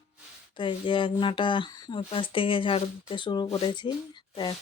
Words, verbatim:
তো এই যে এক নাটা ওই পাশ থেকে ঝাড় দিতে শুরু করেছি। তো